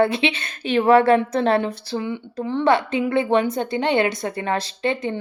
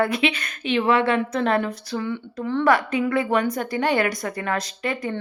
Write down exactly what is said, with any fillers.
ಹಾಗಾಗಿ ಇವಾಗಂತೂ ನಾನು ಸುಮ್ ತುಂಬ ತಿಂಗ್ಳಿಗೆ ಒಂದು ಸತಿನ ಎರಡು ಸತಿನ ಅಷ್ಟೇ ತಿನ್